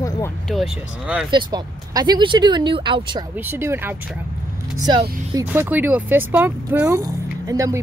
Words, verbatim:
point one, delicious. All right. Fist bump. I think we should do a new outro. We should do an outro. So we quickly do a fist bump, boom, and then we